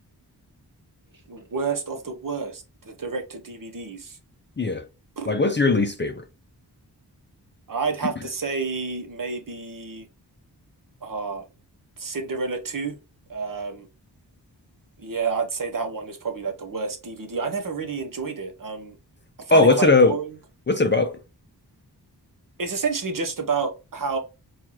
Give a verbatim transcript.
Worst of the worst, the direct-to-D V Ds. Yeah. Like, what's your least favorite? I'd have to say maybe uh Cinderella two. Um yeah, I'd say that one is probably like the worst D V D. I never really enjoyed it. Um I Oh, found it what's it quite a boring. what's it about? It's essentially just about how